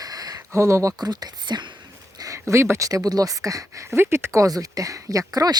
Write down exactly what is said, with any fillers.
голова крутиться. Вибачте, будь ласка, ви підказуйте, як краще.